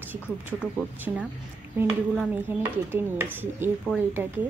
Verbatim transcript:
খুব ছোট করছি না। ভেন্ডিগুলো আমি এখানে কেটে নিয়েছি। এরপর এটাকে